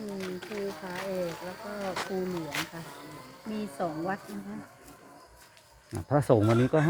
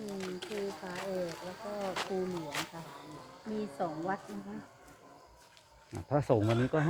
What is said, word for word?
ครูผาเอกแล้วก็ครูเหลียงค่ะมีสองวัดนะคะพระสงฆ์วันนี้ก็